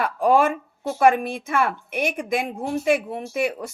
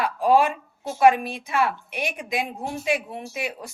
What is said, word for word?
और कुकर्मी था। एक दिन घूमते घूमते उस